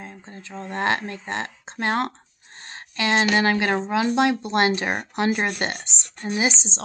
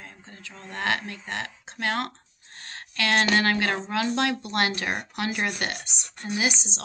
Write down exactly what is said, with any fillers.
I'm going to draw that, make that come out. And then I'm going to run my blender under this. And this is